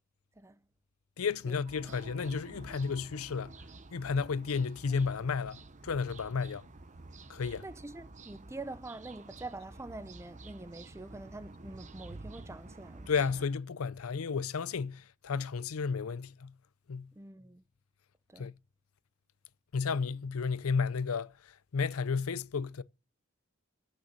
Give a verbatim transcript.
在哪？跌什么叫跌出来这些？那你就是预判这个趋势了，预判它会跌，你就提前把它卖了，赚的时候把它卖掉，可以啊。那其实你跌的话，那你再把它放在里面，那你没事，有可能它某某一天会涨起来。对啊，所以就不管它，因为我相信它长期就是没问题的。嗯嗯，对。对，你像你，比如说你可以买那个 Meta，就是 Facebook 的